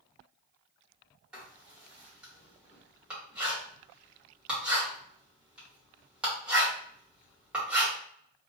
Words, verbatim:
(no speech)